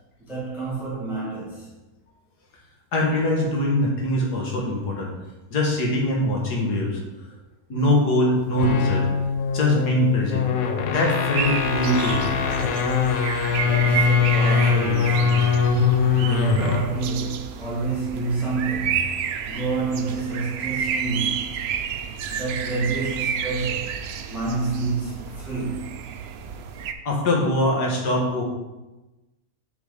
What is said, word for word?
That comfort matters. I realized doing nothing is also important. Just sitting and watching waves. No goal, no result. Just being present. That felt meaningful. That's a powerful lesson. Even talking always gives something. God teaches us just be. That release stress, mind feels free. After Goa, I stopped